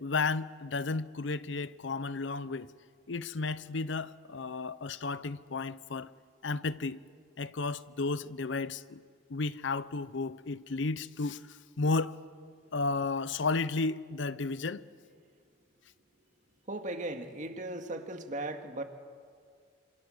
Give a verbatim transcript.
Van doesn't create a common language. It must be the uh, a starting point for empathy across those divides. We have to hope it leads to more uh, solidly the division. Hope again, it uh, circles back, but